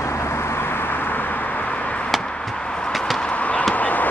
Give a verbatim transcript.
(no speech)